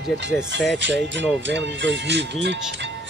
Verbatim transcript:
Dia dezessete aí de novembro de dois mil e vinte.